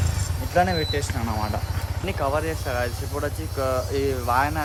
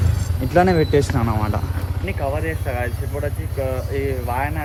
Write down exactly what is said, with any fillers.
ఇట్లానే పెట్టేసినాను అన్నమాట. అన్నీ కవర్ చేస్తారు. అది ఇప్పుడు వచ్చి ఈ వాయన